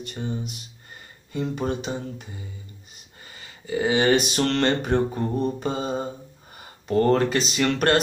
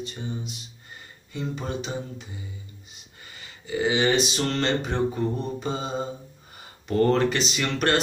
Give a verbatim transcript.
hechos importantes. Eso me preocupa porque siempre